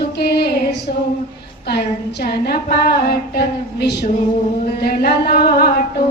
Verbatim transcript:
केसो कंचन पाट विशोध ललाटो